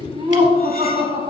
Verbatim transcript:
(no speech)